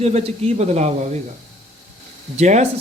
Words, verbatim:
ਦੇ ਵਿੱਚ ਕੀ ਬਦਲਾਅ ਆਵੇਗਾ। ਜੈਸ